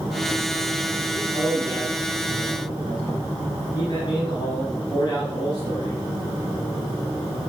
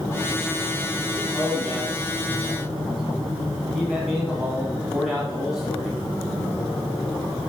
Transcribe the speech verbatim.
Oh, yes. He met me in the hall and poured out the whole story.